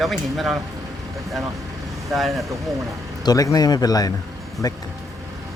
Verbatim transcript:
เราไม่เห็นมันเราแต่เนาะได้นะตัวมูน่ะตัวเล็กนี่ไม่เป็นไรนะเล็ก